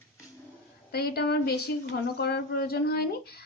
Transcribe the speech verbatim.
তাই এটা আমার বেশি ঘন করার প্রয়োজন হয়নি।